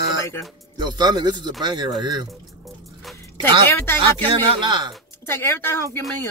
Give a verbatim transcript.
Baker. Yo, Sunday, this is a banger right here. Take I, everything I off your menu. I cannot lie. Take everything off your menu.